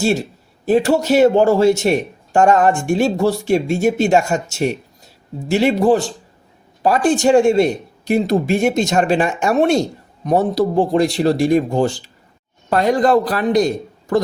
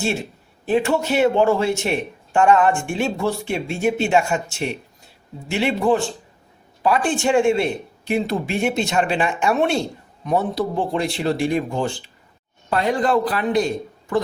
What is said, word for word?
জির এঁঠো খেয়ে বড় হয়েছে তারা আজ দিলীপ ঘোষকে বিজেপি দেখাচ্ছে। দিলীপ ঘোষ পার্টি ছেড়ে দেবে কিন্তু বিজেপি ছাড়বে না, এমনই মন্তব্য করেছিল দিলীপ ঘোষ। পাহেলগাঁও কাণ্ডে